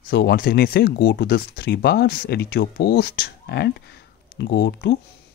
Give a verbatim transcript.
So once again I say go to this three bars, edit your post and go to